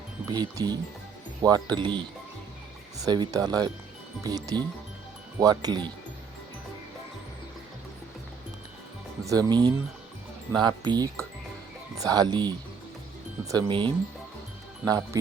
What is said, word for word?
भीती वाटली. सविताला भीती वाटली. जमीन नापीक झाली. जमीन नापीक